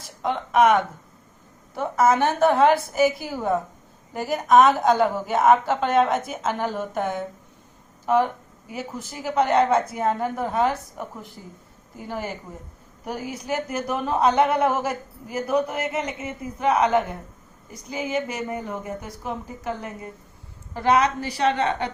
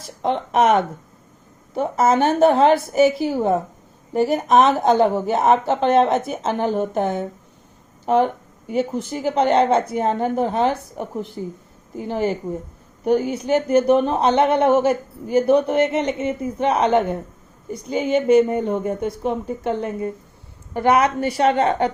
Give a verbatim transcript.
और आग, तो आनंद और हर्ष एक ही हुआ, लेकिन आग अलग हो गया। आग का पर्यायवाची अनल होता है और ये खुशी के पर्यायवाची आनंद और हर्ष और खुशी तीनों एक हुए, तो इसलिए ये दोनों अलग अलग हो गए। ये दो तो एक है लेकिन ये तीसरा अलग है, इसलिए ये बेमेल हो गया, तो इसको हम टिक कर लेंगे। रात निशा